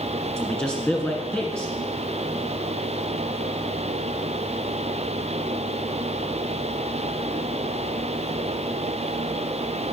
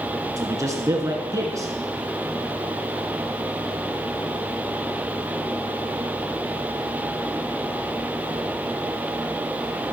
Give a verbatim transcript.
We just built like pigs.